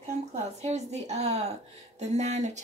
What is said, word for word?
Come close. Here's the uh the nine of